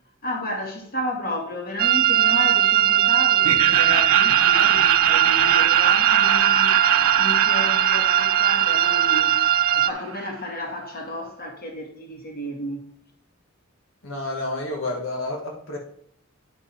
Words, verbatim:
Ah, guarda, ci stava proprio, veramente meno male che ti ho incontrato perché ho fatto bene a fare la faccia tosta a chiederti di sedermi. No, no, io guarda, apprezzo